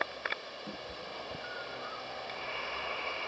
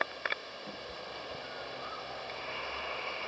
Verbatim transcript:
(no speech)